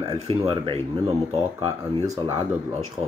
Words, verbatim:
ألفين وأربعين من المتوقع أن يصل عدد الأشخاص